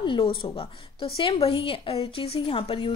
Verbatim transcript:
Loss होगा। तो same वही चीज़ यहाँ पर यूज